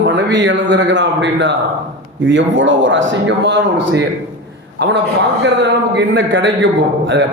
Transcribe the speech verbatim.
மனைவி இழந்திருக்கிறான் அப்படின்னா இது எவ்வளவு ஒரு அசிங்கமான ஒரு செயல். அவனை பார்க்கறதுனால நமக்கு என்ன கிடைக்க போகும்? அதை